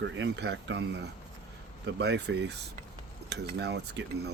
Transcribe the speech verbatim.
or impact on the the biface, because now it's getting